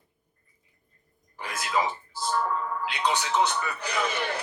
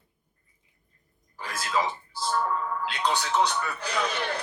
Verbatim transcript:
Résidence. Les conséquences peuvent...